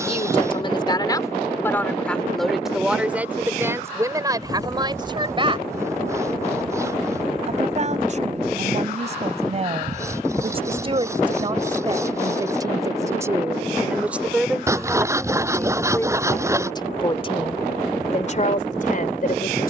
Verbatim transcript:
You gentlemen have got enough, but on a craft loaded to the water's edge with advanced women, I've half a mind to turn back. And they found true and one useful to know, which the Stuarts did not expect in sixteen sixty-two, and which the Bourbons did not anticipate until seventeen fourteen. Then Charles the Tenth, that it was the